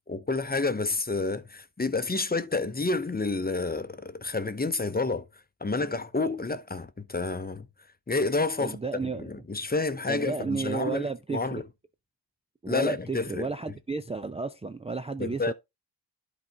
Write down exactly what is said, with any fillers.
وكل حاجة، بس آه، بيبقى فيه شوية تقدير للخريجين صيدلة. أما أنا كحقوق لأ، أنت جاي إضافة، فأنت صدقني مش فاهم حاجة، فمش صدقني هنعاملك ولا نفس بتفرق. المعاملة. لا ولا لا، بتفرق، بتفرق. ولا حد بيسأل اصلا، ولا حد بيسأل.